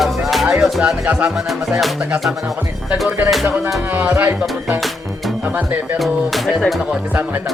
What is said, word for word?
Uh, ayos, uh, nagkasama na masaya ako, nagkasama na ako kami. Nag-organize ako ng uh, ride papuntang Amante, pero masaya naman ako, kasama kita.